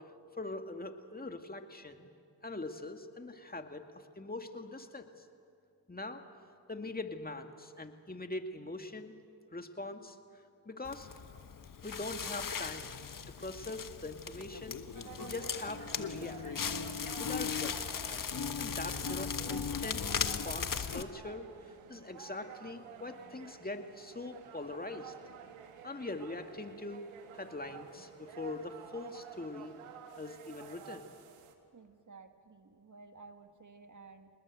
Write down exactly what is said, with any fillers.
for re- you know, reflection, analysis, and a habit of emotional distance. Now, the media demands an immediate emotion response because we don't have time to process the information. We just have to react without judging. And that you know, instant response culture is exactly why things get so polarized. And we are reacting to headlines before the full story is even written. Exactly. Well, I would say, and